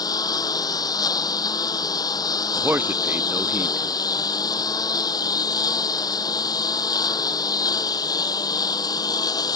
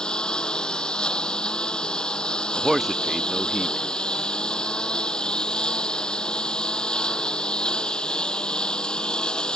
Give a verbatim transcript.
Of course it paid no heed to it.